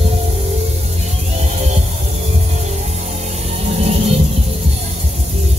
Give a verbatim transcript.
(no speech)